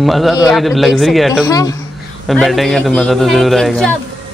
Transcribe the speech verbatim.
मजा तो आएगा जब लग्जरी आइटम में बैठेंगे तो मजा तो जरूर आएगा।